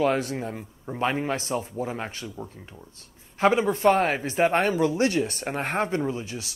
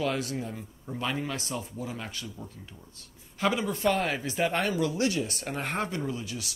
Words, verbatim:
visualizing, I'm reminding myself what I'm actually working towards. Habit number five is that I am religious, and I have been religious